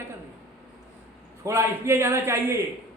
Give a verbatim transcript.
थोड़ा इस पे जाना चाहिए।